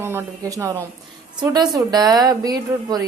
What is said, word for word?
Notification வரும். சுட சுட பீட்ரூட் பொரியல்